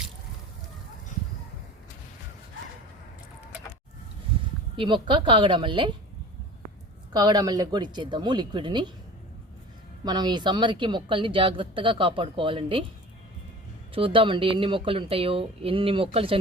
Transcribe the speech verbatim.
ఈ మొక్క కాగడమల్లె కాగడమల్లెకి కూడా ఇచ్చేద్దాము లిక్విడ్ని. మనం ఈ సమ్మర్కి మొక్కల్ని జాగ్రత్తగా కాపాడుకోవాలండి. చూద్దామండి ఎన్ని మొక్కలు ఉంటాయో, ఎన్ని మొక్కలు